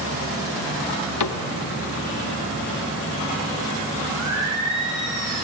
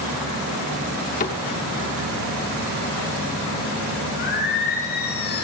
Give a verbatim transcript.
(no speech)